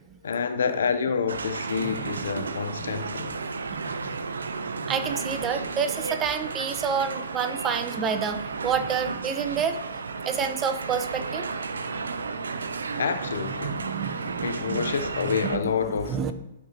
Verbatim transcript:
And the allure of the scene is a constant. I can see that there's a certain peace on one finds by the water, isn't there? A sense of perspective. Absolutely. It washes away a lot of